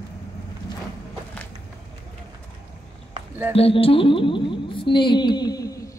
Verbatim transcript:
Level two, snake.